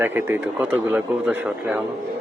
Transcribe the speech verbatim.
দেখাইতেই তো কতগুলা কবুতর শট এখনো।